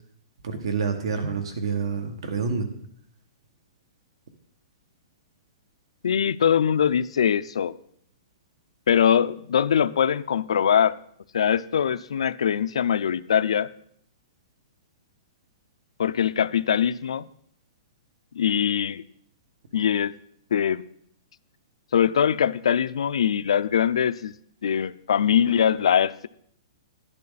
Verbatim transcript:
porque la Tierra no sería redonda. Sí, todo el mundo dice eso, pero ¿dónde lo pueden comprobar? O sea, esto es una creencia mayoritaria porque el capitalismo y, y este, sobre todo el capitalismo y las grandes este, familias, las